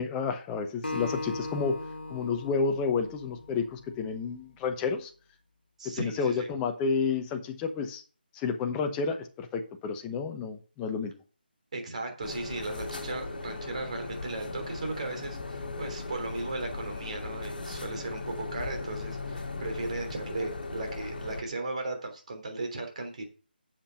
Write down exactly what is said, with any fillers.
Ah, a veces la salchicha es como, como unos huevos revueltos, unos pericos que tienen rancheros, que tiene Sí, sí, cebolla, sí. tomate y salchicha, pues si le ponen ranchera es perfecto, pero si no, no, no es lo mismo. Exacto, sí, sí, la salchicha ranchera realmente le da el toque, solo que a veces, pues por lo mismo de la economía, ¿no? Eh, suele ser un poco cara, entonces prefieren echarle la que, la que sea más barata, pues, con tal de echar cantidad.